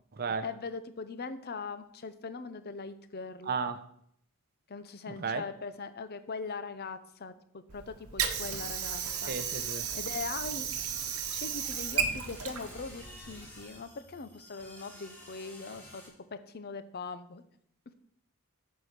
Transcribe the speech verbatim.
Okay. E vedo tipo diventa c'è il fenomeno della It Girl. Ah. Che non so se Okay. c'è prese okay, quella ragazza, tipo il prototipo di quella ragazza. Sì, sì, sì. Ed è hai scegliti degli hobby che siano produttivi. Ma perché non posso avere un hobby in cui io so, tipo pettino le bambole?